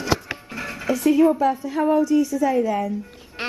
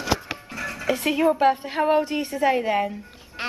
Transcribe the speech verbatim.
Is it your birthday? How old are you today then?